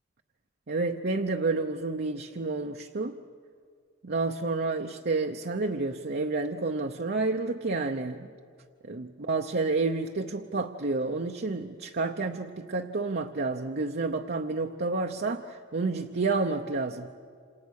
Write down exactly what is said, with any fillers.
Evet, benim de böyle uzun bir ilişkim olmuştu. Daha sonra işte sen de biliyorsun evlendik, ondan sonra ayrıldık yani. Ee, Bazı şeyler evlilikte çok patlıyor. Onun için çıkarken çok dikkatli olmak lazım. Gözüne batan bir nokta varsa onu ciddiye almak lazım.